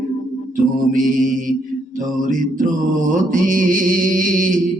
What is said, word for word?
তুমি ধরিত্রতি